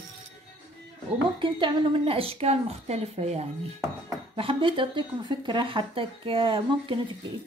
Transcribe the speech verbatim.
وممكن تعملوا منها اشكال مختلفة يعني. فحبيت اعطيكم فكرة حتى ممكن